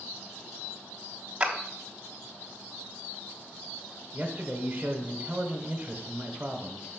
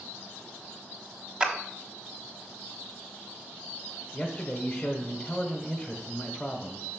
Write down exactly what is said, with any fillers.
Yesterday you showed an intelligent interest in my problems.